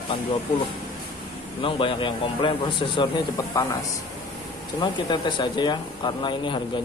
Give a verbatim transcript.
delapan dua puluh. Memang banyak yang komplain prosesornya cepat panas. Cuma kita tes aja ya, karena ini harganya